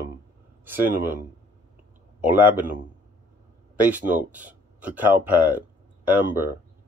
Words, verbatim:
cinnamon, olabanum, base notes, cacao pad, amber,